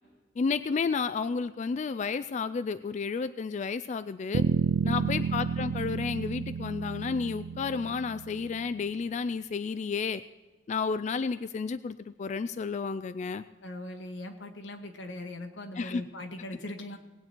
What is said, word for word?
இன்னைக்குமே நான் அவங்களுக்கு வந்து வயசு ஆகுது. ஒரு எழுவத்தஞ்சு வயசு ஆகுது. நான் போய் பாத்திரம் கழுவுறேன், எங்க வீட்டுக்கு வந்தாங்கன்னா, "நீ உட்காருமா நான் செய்றேன். டெய்லி தான் நீ செய்றியே! நான் ஒரு நாள் இன்னைக்கு செஞ்சு குடுத்துட்டு போறேன்னு" சொல்லுவாங்கங்க. பரவாயில்லையே! என் பாட்டிலாம் அப்படி கிடையாது. எனக்கும் அந்த மாரி ஒரு பாட்டி கிடைச்சிருக்கலாம்.